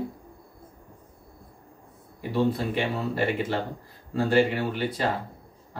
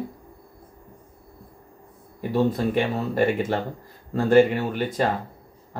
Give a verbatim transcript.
हे दोन संख्या म्हणून डायरेक्ट घेतला आपण. नंतर या ठिकाणी उरले चार.